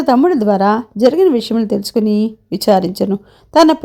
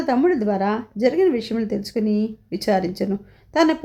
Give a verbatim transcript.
తమ్ముడి ద్వారా జరిగిన విషయములు తెలుసుకుని విచారించను. తన